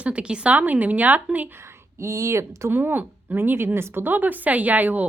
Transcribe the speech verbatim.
такий самий, невнятний. І тому мені він не сподобався, я його